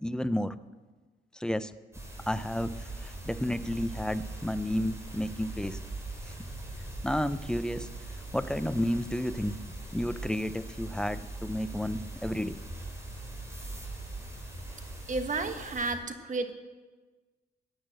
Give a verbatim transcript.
even more. So yes, I have definitely had my meme making phase. Now I'm curious, what kind of memes do you think you would create if you had to make one every day? If I had to create